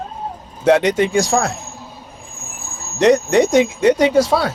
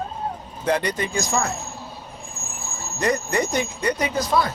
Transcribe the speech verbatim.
that they think is fine. They they think they think it's fine.